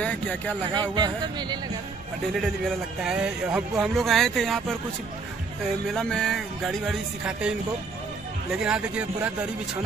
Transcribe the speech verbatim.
क्या क्या लगा हुआ है, मेले लगा डेली डेली मेला लगता है। हम हम लोग आए थे यहाँ पर कुछ मेला में गाड़ी वाड़ी सिखाते हैं इनको, लेकिन यहाँ देखिए पूरा दरी बिछौना